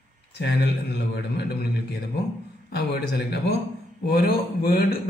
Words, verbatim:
Channel എന്നുള്ള word double click ചെയ്തപ്പോൾ ആ വേർഡ് സെലക്ട്. അപ്പോൾ ഓരോ വേർഡ്